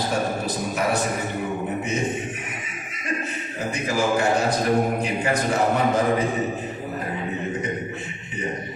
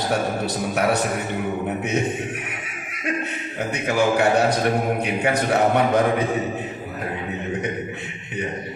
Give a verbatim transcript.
Ustaz untuk sementara sendiri dulu, nanti nanti kalau keadaan sudah memungkinkan, sudah aman baru di